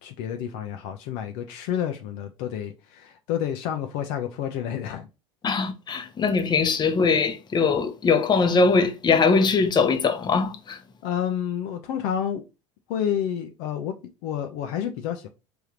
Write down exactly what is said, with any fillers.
去别的地方也好，去买一个吃的什么的，都得都得上个坡下个坡之类的。那你平时会就有空的时候会也还会去走一走吗？嗯，我通常会，呃，我比我我还是比较喜欢。